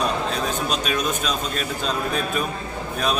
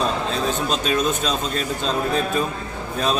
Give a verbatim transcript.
ഏകദേശം പത്തെഴുപത് സ്റ്റാഫൊക്കെ ആയിട്ട് ചാലക്കുടിയുടെ ഏറ്റവും